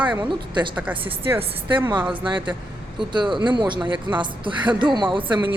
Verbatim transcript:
Ну, тут теж така система, знаєте, тут не можна, як в нас вдома, оце мені